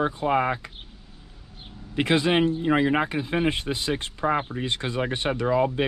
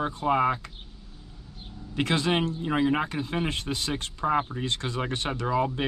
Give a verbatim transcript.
o'clock, because then, you know, you're not going to finish the six properties, because like I said, they're all big.